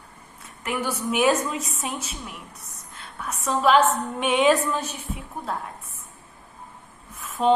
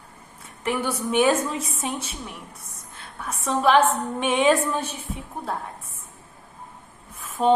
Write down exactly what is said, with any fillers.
tendo os mesmos sentimentos, passando as mesmas dificuldades.